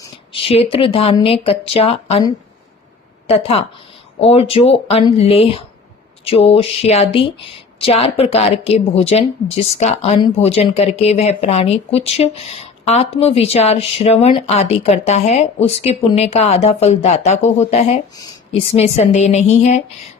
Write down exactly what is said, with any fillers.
क्षेत्र धान्य, कच्चा अन्न तथा और जो अन्न लेह चोष्यादि चार प्रकार के भोजन, जिसका अन्न भोजन करके वह प्राणी कुछ आत्म विचार श्रवण आदि करता है, उसके पुण्य का आधा फल दाता को होता है, इसमें संदेह नहीं है।